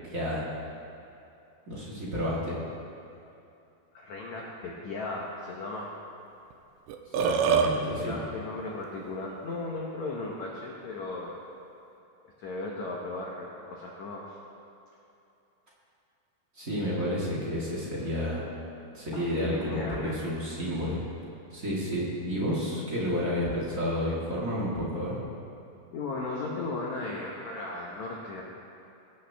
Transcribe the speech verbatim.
Chiaro. No sé si probaste. Reina Pepiada se llama. Exactamente, sí. ¿Qué nombre en particular? No, no lo probé nunca, che, pero estoy abierto a probar cosas nuevas. Sí, me parece que ese sería, sería ideal como porque es un símbolo. Sí, sí. ¿Y vos qué lugar habías pensado? Informarme un poco, a ver. Y bueno, yo tengo ganas de viajar al norte